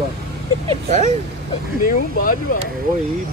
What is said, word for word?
Hah? Nenhum bode, mano. Oi.